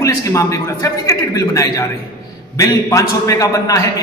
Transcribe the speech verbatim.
Police के मामले में फैब्रिकेटेड बिल बनाए जा रहे हैं। बिल पांच सौ रुपए का बनना है,